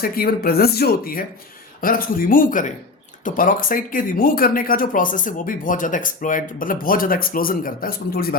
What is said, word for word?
की even presence जो होती है, अगर आप उसको रिमूव करें तो पेरोक्साइड के रिमूव करने का जो प्रोसेस है वो भी बहुत ज़्यादा एक्सप्लॉइट मतलब बहुत ज़्यादा एक्सप्लोजन करता है। उसको हम थोड़ी सी